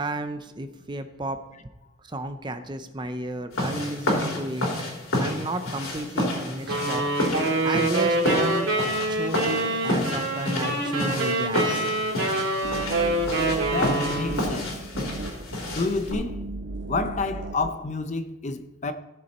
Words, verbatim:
Sometimes, if a pop song catches my ear, I listen to it. I'm not completely cynic pop. I just don't choose it, and sometimes I choose the jazz. That's interesting. Do you think what type of music is better?